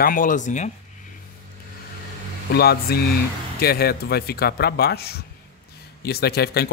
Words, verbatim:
a molazinha. O ladozinho que é reto vai ficar para baixo. E esse daqui vai ficar